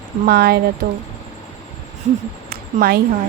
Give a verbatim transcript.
মায়েরা তো মাই হয়।